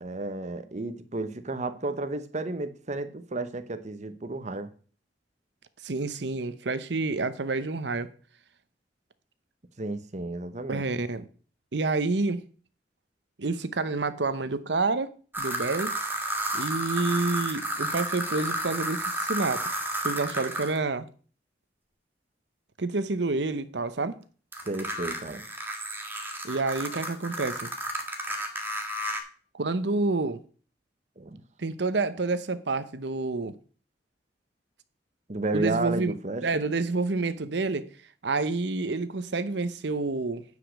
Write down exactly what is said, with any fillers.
É, e tipo, ele fica rápido outra vez experimento, diferente do Flash, né? Que é atingido por um raio. Sim, sim, um flash através de um raio. Sim, sim, exatamente. É, e aí, esse cara ele matou a mãe do cara, do Barry, e o pai foi preso por causa desse assassinato. Eles acharam que era. Que tinha sido ele e tal, sabe? Sei, sei, cara. E aí, o que é que acontece? Quando tem toda, toda essa parte do. Do do Barry Allen, do desenvolvimento, Flash. é, do desenvolvimento dele, aí ele consegue vencer o,